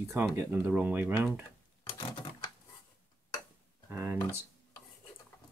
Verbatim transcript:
you can't get them the wrong way round. And